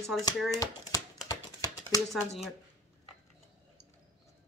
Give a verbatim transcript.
Holy Spirit, for your sons and your